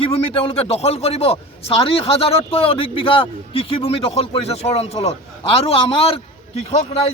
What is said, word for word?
কৃষিভূমি তেওঁলোকে দখল কৰিব। চাৰি হাজাৰতকৈ অধিক বিঘা কৃষিভূমি দখল কৰিছে চৰ অঞ্চলত। আৰু আমাৰ কৃষক ৰাইজ